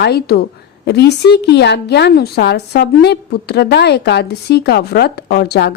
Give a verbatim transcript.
आई तो ऋषि की आज्ञानुसार सबने पुत्रदा एकादशी का व्रत और जागरण